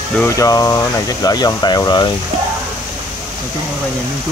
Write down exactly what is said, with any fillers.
Đưa cho cái này chắc gửi cho ông Tèo rồi. Nói chung là về nhà